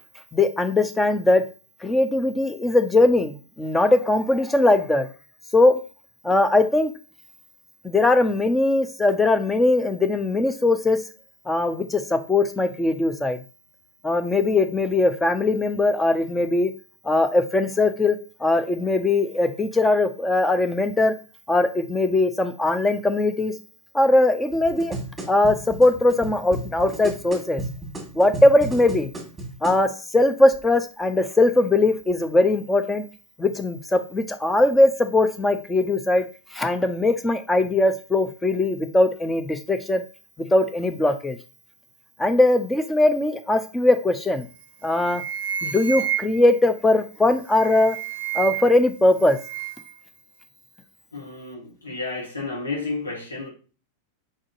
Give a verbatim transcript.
They understand that creativity is a journey, not a competition like that. So uh, I think there are many uh, there are many there are many sources uh, which supports my creative side. Uh, maybe it may be a family member, or it may be uh, a friend circle, or it may be a teacher, or a, uh, or a mentor, or it may be some online communities, or uh, it may be uh, support through some out, outside sources. Whatever it may be, uh, self trust and self belief is very important, which sup- which always supports my creative side and makes my ideas flow freely without any distraction, without any blockage. And uh, this made me ask you a question. Uh, do you create uh, for fun, or uh, uh, for any purpose? Mm, yeah, it's an amazing question.